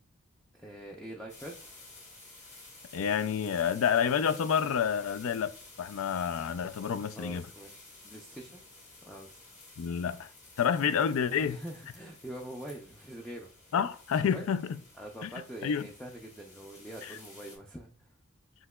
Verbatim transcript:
آه، ايه الايباد؟ يعني آه، ده الايباد يعتبر آه، زي اللاب، فاحنا هنعتبرهم نفس خلاص الاجابه. ماشي. بلاي ستيشن. اه. لا، انت رايح بعيد قوي ده ليه؟ يبقى موبايل مفيش غيره. صح، موبايل. ايوه. انا توقعت يعني ايوه. سهل جدا، لو ليه هتقول موبايل مثلا.